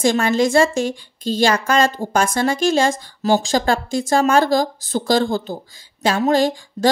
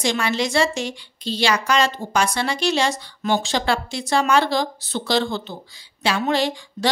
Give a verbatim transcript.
असे मानले जाते की या काळात उपासना केल्यास मोक्षप्राप्तीचा मार्ग सुकर होतो. त्यामुळे